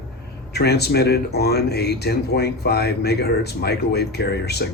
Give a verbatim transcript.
transmitted on a ten point five megahertz microwave carrier signal.